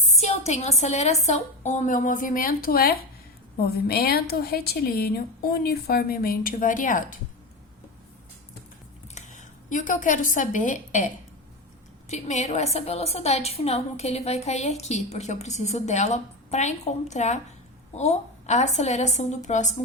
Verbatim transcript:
Se eu tenho aceleração, o meu movimento é movimento retilíneo uniformemente variado. E o que eu quero saber é, primeiro, essa velocidade final com que ele vai cair aqui, porque eu preciso dela para encontrar a aceleração do próximo